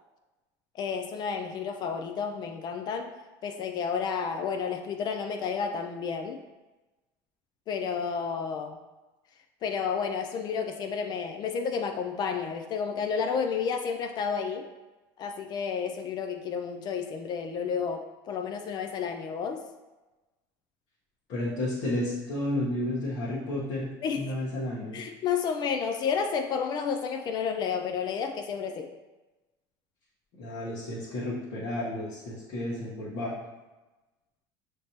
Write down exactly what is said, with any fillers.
Es uno de mis libros favoritos, me encantan, pese a que ahora, bueno, la escritora no me caiga tan bien, pero, pero bueno, es un libro que siempre me, me siento que me acompaña, ¿viste? Como que a lo largo de mi vida siempre ha estado ahí, así que es un libro que quiero mucho y siempre lo leo por lo menos una vez al año. ¿Vos? Pero entonces te lees todos los libros de Harry Potter una vez al año. Más o menos, y ahora hace por lo menos dos años que no los leo, pero la idea es que siempre sí. Nada, los tienes que recuperar, los tienes que desempolvar.